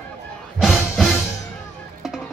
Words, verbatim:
(no speech)